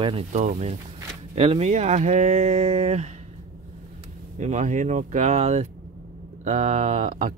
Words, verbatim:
Bueno y todo, miren. El millaje, imagino que a, a, a